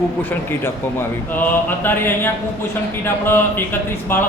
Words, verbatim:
કુપોષણ કીટ આપવામાં આવી? અત્યારે અહીંયા કુપોષણ કીટ આપણે એકત્રીસ બાળક